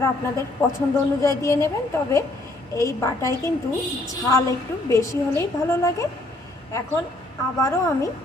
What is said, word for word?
আপনাদের পছন্দ অনুযায়ী দিয়ে নেবেন। তবে এই বাটায় কিন্তু ঝাল একটু বেশি হলেই ভালো লাগে। এখন আবারও আমি